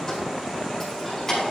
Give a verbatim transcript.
(no speech)